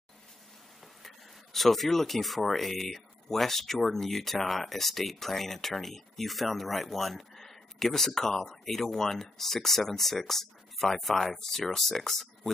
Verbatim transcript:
So if you're looking for a West Jordan, Utah estate planning attorney, you found the right one. Give us a call, eight oh one, six seven six, five five zero six.